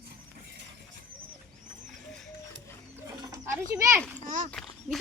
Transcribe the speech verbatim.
આરુષી બેન હા